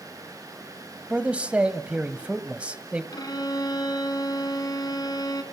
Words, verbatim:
Further stay appearing fruitless, they